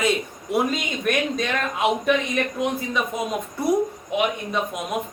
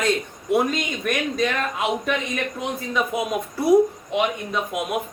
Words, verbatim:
only when there are outer electrons in the form of two or in the form of